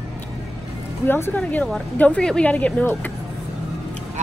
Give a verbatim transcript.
We also gotta get a lot of, don't forget we gotta get milk.